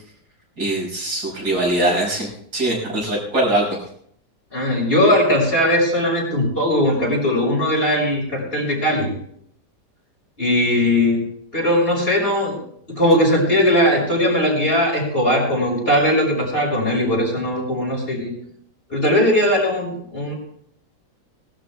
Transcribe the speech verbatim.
y sus rivalidades. Sí, sí, recuerdo algo. Ah, yo alcancé a ver solamente un poco con el capítulo uno del cartel de Cali. Y, pero no sé, no, como que sentía que la historia me la guiaba Escobar, como me gustaba ver lo que pasaba con él y por eso no, como no sé. Pero tal vez debería darle un, un